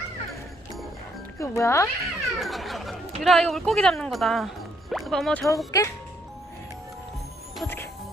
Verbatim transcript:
이거 뭐야? 유라, 이거 물고기 잡는 거다. 봐봐, 엄마가 잡아볼게. 어떡해.